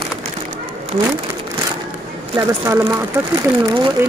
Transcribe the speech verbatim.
اهو. لا بس على ما اعتقد ان هو ايه